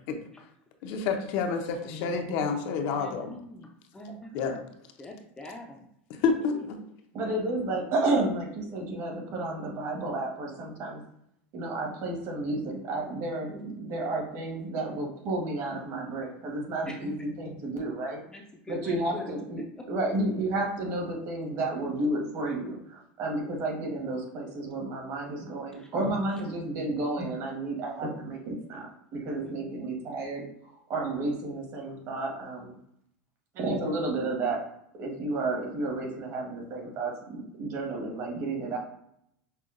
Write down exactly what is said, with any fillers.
It, I just have to tell myself to shut it down, shut it all down. Yeah. Shut it down. But it is like, like you said, you had to put on the Bible app, or sometimes, you know, I play some music. I, there, there are things that will pull me out of my brain, because it's not an easy thing to do, right? But you have to, right? You, you have to know the things that will do it for you, um, because I get in those places where my mind is going, or my mind has just been going, and I need, I have to make it stop because it's making me tired, or I'm racing the same thought. Um, and there's a little bit of that. If you are, if you are racing and having the same thoughts, journaling, like getting it out.